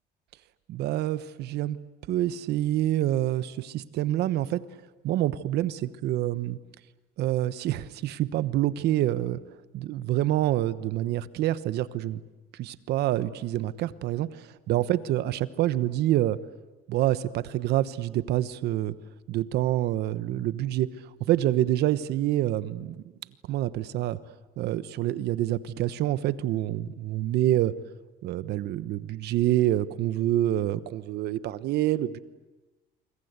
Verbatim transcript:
Bah, f j'ai un peu essayé, heu, ce système-là, mais en fait, moi, mon problème, c'est que, hem, heu, si si je suis pas bloqué, heu, de vraiment, heu, de manière claire, c'est-à-dire que je ne puisse pas utiliser ma carte, par exemple, bah, en fait, heu, à chaque fois, je me dis, heu: «Bah, c'est pas très grave si je dépasse, heu, de temps, heu, le le budget». En fait, j'avais déjà essayé, hem, comment on appelle ça? Heu, sur les il y a des applications, en fait, où on on met, heu heu, bah, le le budget, heu, qu'on veut, heu, qu'on veut épargner, le